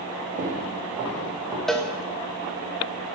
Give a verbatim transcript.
(no speech)